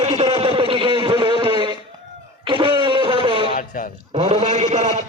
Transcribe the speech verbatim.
की तरफ की गेंद फुल होते कितने लोग होते भगवान की तरफ